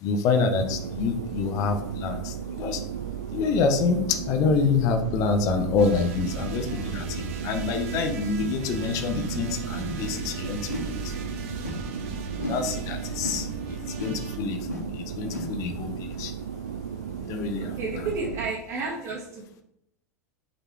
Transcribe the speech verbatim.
you find out that you you have plans because the way you are saying, I don't really have plans and all like this. I'm just looking at it, and by the time you begin to mention the things and the basis you want to do it, you now see that it's it's going to fill a it's going to fill a whole page. You don't really have. Okay, the thing is, I I have just to